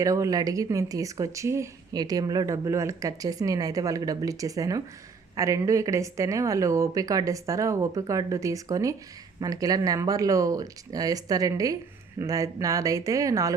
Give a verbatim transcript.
వేరే వాళ్ళు అడిగి నేను తీసుకొచ్చి ఏటీఎంలో డబ్బులు వాళ్ళకి కట్ చేసి నేనైతే వాళ్ళకి డబ్బులు ఇచ్చేసాను. ఆ రెండు ఇక్కడ ఇస్తేనే వాళ్ళు ఓపీ కార్డు ఇస్తారు. ఆ ఓపీ కార్డు తీసుకొని మనకి ఇలా నెంబర్లు ఇస్తారండి. నాదైతే నాలుగు